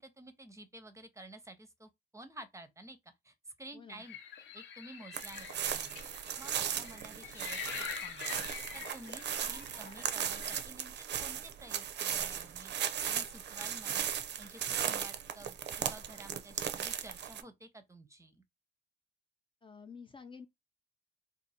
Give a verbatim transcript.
तर तुम्ही ते जीपे वगैरे करण्यासाठीच तो फोन हाताळता नाही का. स्क्रीन हो ना. टाईम एक तुम्ही मोजला आहे त्याच्यामध्ये. मग आता मला हे शेवटचं एक सांगा, तर तुम्ही स्क्रीन कमी करण्यासाठी नेमके कोणते प्रयोग केले आहे? आणि सुचवाल मला? म्हणजे कुटुंबात क किंवा घरामध्ये अशी काही चर्चा होते का तुमची? अ, मी सांगेन